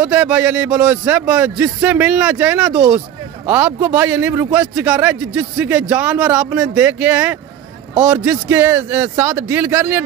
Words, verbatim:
होते भाई अली बलोच साहब, जिससे मिलना चाहिए ना दोस्त, आपको भाई अली रिक्वेस्ट कर रहा है जिसके जानवर आपने देखे हैं और जिसके साथ डील कर लिया